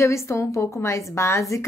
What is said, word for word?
Eu estou um pouco mais básica.